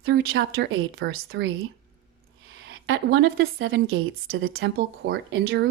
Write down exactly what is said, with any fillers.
through chapter eight, verse three. At one of the seven gates to the temple court in Jerusalem,